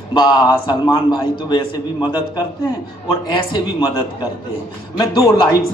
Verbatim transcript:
वाह सलमान भाई तो वैसे भी मदद करते हैं और ऐसे भी मदद करते हैं। मैं दो लाइव